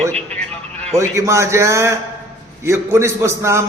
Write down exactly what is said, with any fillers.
होय की माझ्या एकोणीस पासून